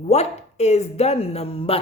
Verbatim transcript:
What is the number?